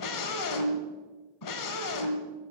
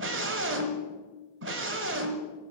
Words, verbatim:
(no speech)